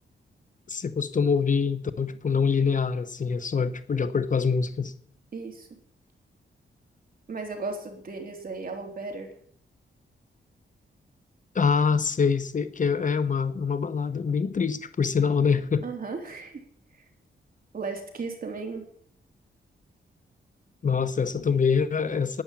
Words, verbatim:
Você costuma ouvir, então, tipo, não linear, assim, é só, tipo, de acordo com as músicas. Isso. Mas eu gosto deles, a Yellow Better. Ah, sei, sei, que é é uma, uma balada bem triste, por sinal, né? Aham. Last Kiss também. Nossa, essa também, é- essa